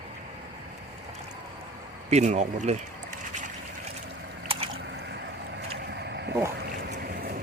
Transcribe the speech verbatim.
ปิ่นออกหมดเลยโอ้